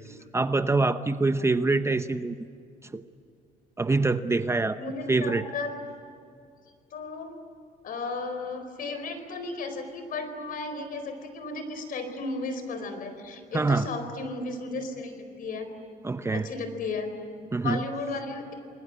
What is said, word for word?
आप बताओ, आपकी कोई फेवरेट ऐसी मूवी जो अभी तक देखा है आपने, मुझे तो फेवरेट? मतलब तो फेवरेट तो नहीं कह सकती, बट मैं ये कह सकती हूँ कि मुझे किस टाइप की मूवीज पसंद है। हाँ एक तो हाँ। साउथ की मूवीज मुझे सही लगती है, ओके। अच्छी लगती है। हम्म। बॉलीवुड वाली